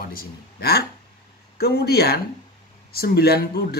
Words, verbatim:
di sini. Ya. Kemudian sembilan puluh